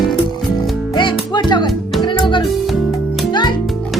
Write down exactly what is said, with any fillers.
ए, पोट लवकर. इकडे नको करू. चल.